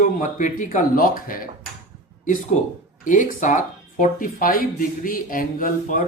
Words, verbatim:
जो मतपेटी का लॉक है इसको एक साथ पैंतालीस डिग्री एंगल पर